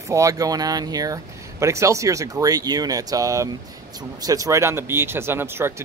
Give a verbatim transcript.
fog going on here. But Excelsior is a great unit. Um, it sits right on the beach, has unobstructed